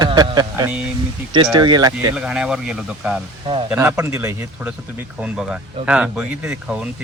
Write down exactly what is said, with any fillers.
आणि मी ती टेस्ट वगैरे लागते. तेल घाण्यावर गेलो होतो काल, त्यांना पण दिलं हे थोडस तुम्ही खाऊन बघा. बघितले खाऊन